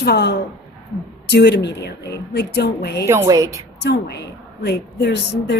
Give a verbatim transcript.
of all, do it immediately. Like, don't wait. Don't wait. Don't wait. Like, there's there's